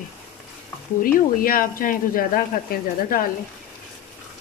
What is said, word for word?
पूरी हो गई है। आप चाहें तो ज़्यादा खाते हैं ज़्यादा डाल लें।